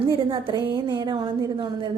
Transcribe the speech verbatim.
ഉണർന്നിരുന്ന് അത്രയും നേരം ഉണർന്നിരുന്ന് ഉണർന്നിരുന്ന്